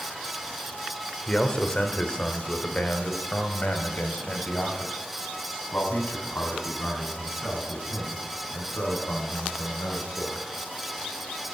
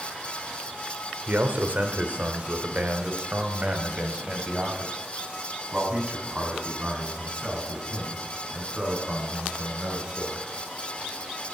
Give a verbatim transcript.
He also sent his sons with a band of strong men against Antiochus, while he took part of his army himself with him, and fell upon him from another quarter.